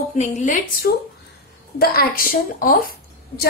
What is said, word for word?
opening leads to the action of